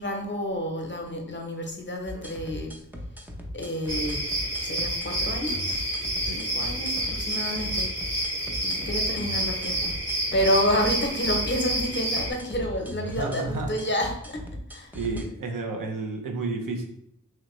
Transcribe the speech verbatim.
rango la, la universidad entre eh, serían cuatro años, cinco años aproximadamente. Quería terminarla a tiempo, pero ahorita que lo pienso dije, no, la quiero, la vida de adulto ya. Y es, el, es muy difícil.